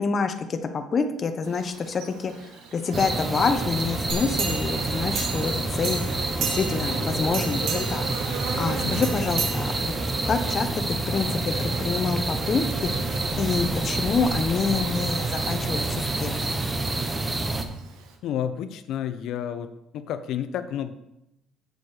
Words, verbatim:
Понимаешь какие-то попытки, это значит, что все-таки для тебя это важно, имеет смысл, и это значит, что у этой цели действительно возможен результат. А скажи, пожалуйста, как часто ты, в принципе, предпринимал попытки и почему они не заканчивались успехом? Ну, обычно я вот, ну как, я не так много